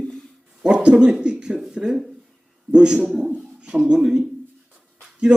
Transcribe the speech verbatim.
অর্থনৈতিক ক্ষেত্রে বৈষম্য সাম্য নেই।